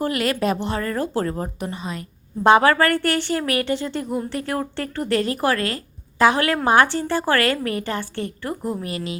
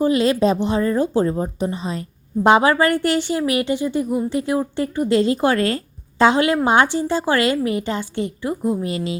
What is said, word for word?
করলে ব্যবহারেরও পরিবর্তন হয়। বাবার বাড়িতে এসে মেয়েটা যদি ঘুম থেকে উঠতে একটু দেরি করে তাহলে মা চিন্তা করে মেয়েটা আজকে একটু ঘুমিয়ে নিই।